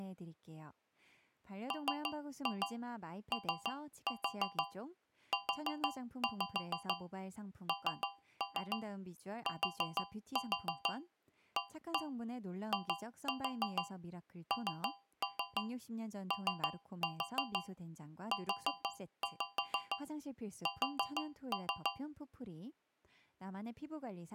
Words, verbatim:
드릴게요. 반려동물 한바구스 물지마 마이패드에서 치카치약 이 종, 천연 화장품 봉프레에서 모바일 상품권, 아름다운 비주얼 아비주에서 뷰티 상품권, 착한 성분의 놀라운 기적 썬바이미에서 미라클 토너, 백육십 년 전통의 마루코메에서 미소된장과 누룩속 세트, 화장실 필수품 천연 토일렛 퍼퓸 푸풀이, 나만의 피부관리사